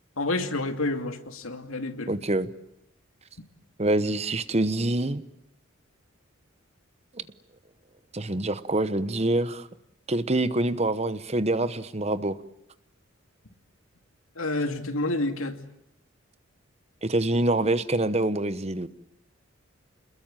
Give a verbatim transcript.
En vrai, je l'aurais pas eu, moi, je pense, celle-là. Elle est belle. Ok, ouais. Vas-y, si je te dis. Attends, je vais te dire quoi? Je vais te dire. Quel pays est connu pour avoir une feuille d'érable sur son drapeau? Euh, je vais te demander les quatre. États-Unis, Norvège, Canada ou Brésil?